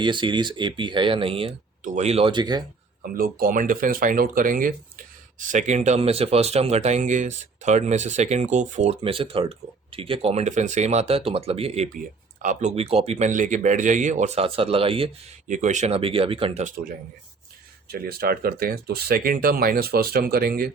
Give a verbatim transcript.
ये series AP है या नहीं है, तो वही लॉजिक है, हम लोग कॉमन डिफरेंस फाइंड आउट करेंगे, सेकेंड टर्म में से फर्स्ट टर्म घटाएंगे, थर्ड में से सेकेंड को, फोर्थ में से थर्ड को, ठीक है। कॉमन डिफरेंस सेम आता है तो मतलब ये एपी है। आप लोग भी कॉपी पेन लेके बैठ जाइए और साथ साथ लगाइए, ये क्वेश्चन अभी के अभी कंठस्थ हो जाएंगे। चलिए स्टार्ट करते हैं। तो second term minus first term करेंगे